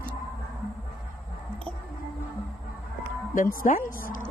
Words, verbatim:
Dance dance.